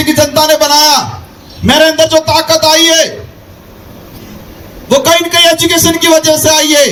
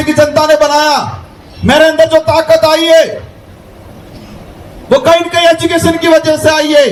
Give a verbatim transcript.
की जनता ने बनाया। मेरे अंदर जो ताकत आई है वो कहीं न कहीं एजुकेशन की वजह से आई है।